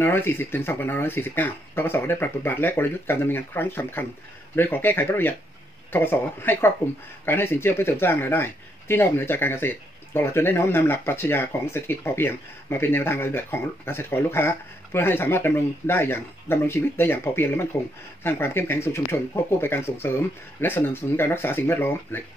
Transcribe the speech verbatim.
สองพันห้าร้อยสี่สิบถึงสองพันห้าร้อยสี่สิบเก้า ธกส.ได้ปรับบทบาทและกลยุทธ์การดำเนินงานครั้งสำคัญโดยขอแก้ไขพระราชบัญญัติธกส.ให้ครอบคลุมการให้สินเชื่อเพื่อเสริมสร้างรายได้ที่นอกเหนือจากการเกษตรตลอดจนได้น้อมนำหลักปรัชญาของเศรษฐกิจพอเพียงมาเป็นแนวทางการปฏิบัติของเกษตรกรลูกค้าเพื่อให้สามารถดำรงได้อย่างดำรงชีวิตได้อย่างพอเพียงและมั่นคงสร้างความเข้มแข็งสู่ชุมชนควบคู่ไปการส่งเสริมและสนับสนุนการรักษาสิ่งแวดล้อมและ